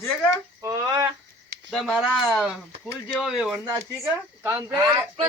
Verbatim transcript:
છે કે ઓ તમારા ફૂલ જેવો વેવણના છે કે કમ્પ્લીટ